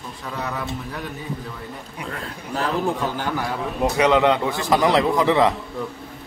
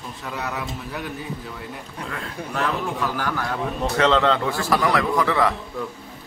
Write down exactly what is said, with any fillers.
Secara aram menjaga nih Jawa ini. Nah, lu lokal nana ya, lokal ada dosis sana lah, kau ada lah.